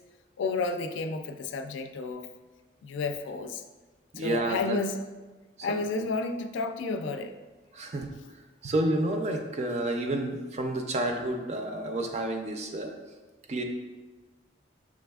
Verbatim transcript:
Overall, they came up with the subject of U F Os. So Yeah, I that's was I was so. just wanting to talk to you about it. So you know, like uh, even from the childhood, uh, I was having this uh, clip